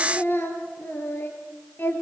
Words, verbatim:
(no speech)